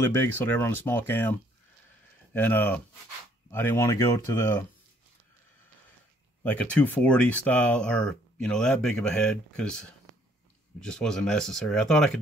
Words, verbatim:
really big, so they were on a small cam, and uh, I didn't want to go to the like a two forty style or you know that big of a head because it just wasn't necessary. I thought I could